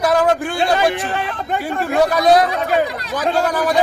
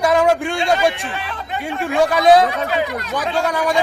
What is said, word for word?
তার আমরা বিরোধিতা করছি, কিন্তু লোকালে মদ দোকান আমাদের